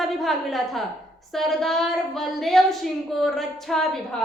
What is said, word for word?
विभाग मिला था, सरदार बलदेव सिंह को रक्षा विभाग